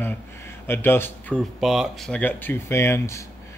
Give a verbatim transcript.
a, a dust-proof box. I got two fans